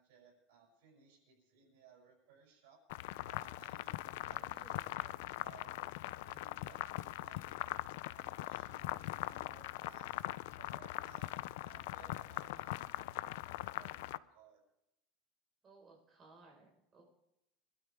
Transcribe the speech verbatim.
project uh, finished. It's in a repair shop. And I really like uh, doing that and because you know um, before I'm uh, very interested in driving a car. Oh, a car. Oh,